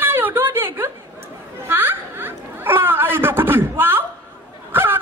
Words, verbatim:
yow doo dégg ah. maa ay dëkkuti. waaw.